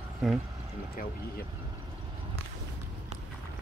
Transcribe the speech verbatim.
ừ. mà theo ý hiệp